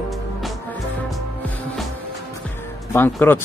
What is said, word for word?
Bankrot